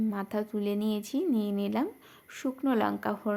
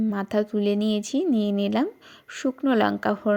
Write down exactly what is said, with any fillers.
মাথা তুলে নিয়েছি, নিয়ে নিলাম শুকনো লঙ্কা ফোড়ন।